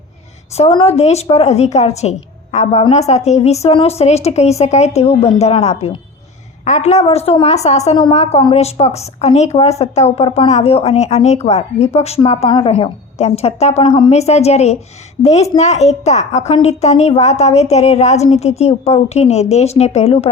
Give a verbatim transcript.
સૌનો દેશ પર અધિકાર છે. આ ભાવના સાથે વિશ્વનો શ્રેષ્ઠ કહી શકાય તેવું બંધારણ આપ્યું. આટલા વર્ષોમાં શાસનોમાં કોંગ્રેસ પક્ષ અનેક વાર સત્તા ઉપર પણ આવ્યો અને અનેક વાર વિપક્ષમાં પણ રહ્યો. તેમ છતાં પણ હંમેશા જ્યારે દેશના એકતા અખંડિતતાની વાત આવે ત્યારે રાજનીતિથી ઉપર ઉઠીને દેશને પહેલું